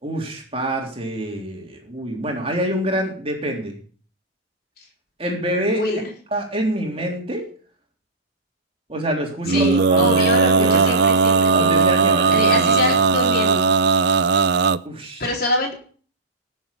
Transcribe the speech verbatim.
Ush, parce. Uy, bueno, ahí hay un gran depende. El bebé Huila. está en mi mente, o sea, lo escucho Sí, obvio, lo escucho siempre, siempre. donde sea que lo Eh, esté. así sea durmiendo. Ush, Pero solamente